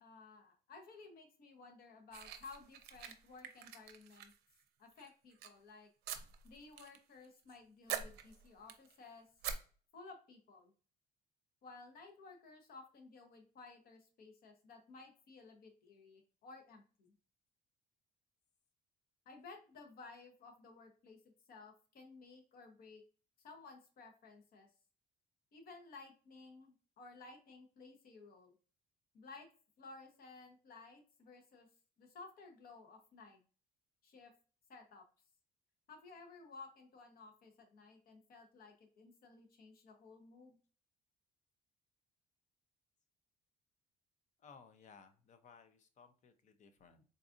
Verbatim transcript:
uh, actually makes me wonder about how different work environments affect people. Like, day workers might deal with busy offices full of people, while night workers often deal with quieter spaces that might feel a bit eerie or empty. I bet the vibe of the workplace itself can make or break someone's preferences. Even lightning or lighting plays a role. Bright fluorescent lights versus the softer glow of night shift setups. Have you ever walked into an office at night and felt like it instantly changed the whole mood? Oh, yeah, the vibe is completely different.